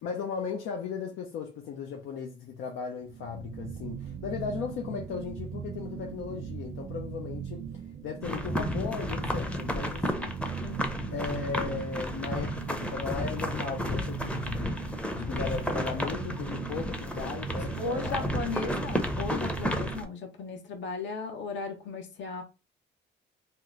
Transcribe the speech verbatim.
Mas normalmente a vida das pessoas, tipo assim, dos japoneses que trabalham em fábrica, assim... Na verdade, eu não sei como é que tá hoje em dia, porque tem muita tecnologia. Então, provavelmente, deve ter muito robô, etcétera. Então, é... Mas, lá é normal, você deve trabalhar muito, tem pouco, claro. O japonês não, o japonês não. O japonês trabalha horário comercial.